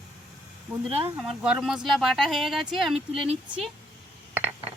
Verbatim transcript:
বন্ধুরা আমার গরম মশলা বাটা হয়ে গেছে, আমি তুলে নিচ্ছি।